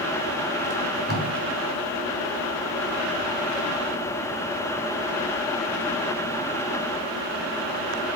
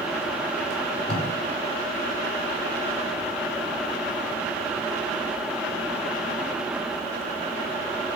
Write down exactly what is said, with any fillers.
(no speech)